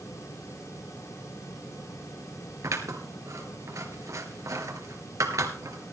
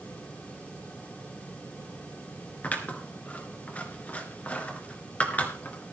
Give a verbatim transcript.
(no speech)